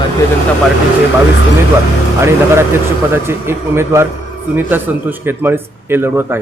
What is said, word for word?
भारतीय जनता पार्टीचे बावीस उमेदवार आणि नगराध्यक्षपदाचे एक उमेदवार सुनीता संतोष खेतमाळीस हे लढवत आहेत।